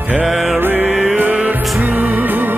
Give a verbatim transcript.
carry